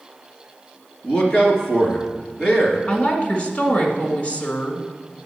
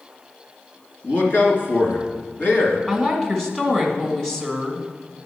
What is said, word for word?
Look out for him. There. I like your story, holy sir.